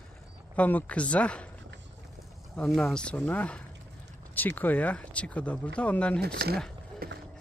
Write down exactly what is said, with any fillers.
Pamuk Kız'a, ondan sonra Çiko'ya, Çiko da burada. Onların hepsine